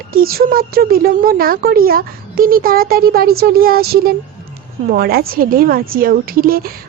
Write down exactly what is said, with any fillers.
কিছুমাত্র বিলম্ব না করিয়া তিনি তাড়াতাড়ি বাড়ি চলিয়া আসিলেন। মরা ছেলে বাঁচিয়া উঠিলে